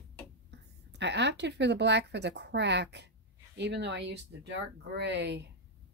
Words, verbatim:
I opted for the black for the crack, even though I used the dark gray